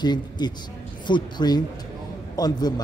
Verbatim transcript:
its footprint on the map.